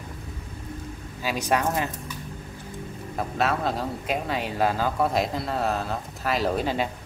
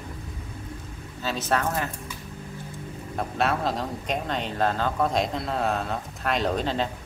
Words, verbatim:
hai mươi sáu ha. Độc đáo là con kéo này là nó có thể nó là nó hai lưỡi nè anh em.